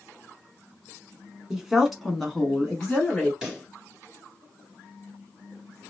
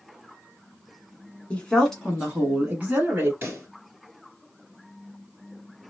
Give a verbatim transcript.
He felt on the whole exhilarated.